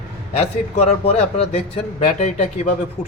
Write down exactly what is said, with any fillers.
Acid করার পরে আপনারা দেখছেন ব্যাটারিটা কিভাবে ফুটছে।